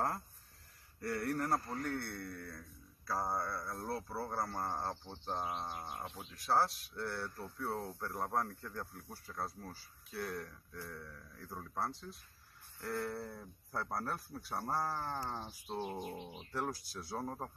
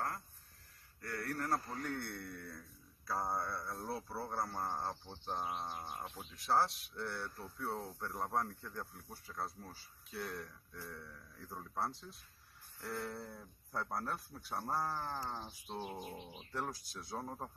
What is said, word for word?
Είναι ένα πολύ καλό πρόγραμμα από, τα, από τη ΣΑΣ, το οποίο περιλαμβάνει και διαφυλικούς ψεκασμούς και ε, υδρολιπάνσεις. Ε, θα επανέλθουμε ξανά στο τέλος της σεζόν, όταν